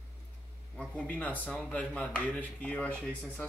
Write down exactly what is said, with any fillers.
uma combinação das madeiras que eu achei sensacional.